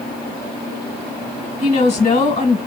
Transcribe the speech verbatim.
He knows no un